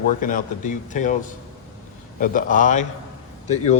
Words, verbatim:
working out the details of the eye that you'll